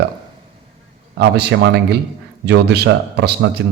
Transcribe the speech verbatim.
ആവശ്യമാണെങ്കിൽ ജ്യോതിഷ പ്രശ്നചിന്ത